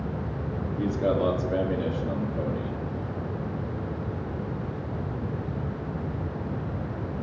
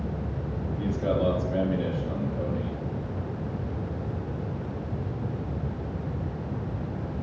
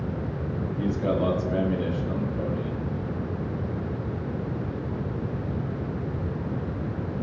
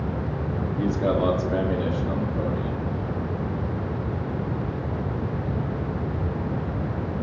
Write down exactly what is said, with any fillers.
He's got lots of ammunition on the pony.